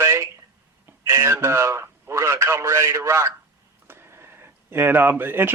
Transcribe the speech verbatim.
Bay, and mm-hmm. uh, we're going to come ready to rock. And um, interesting.